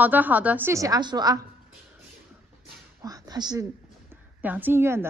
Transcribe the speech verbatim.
好的好的，谢谢阿叔啊。哇，他是两进院的。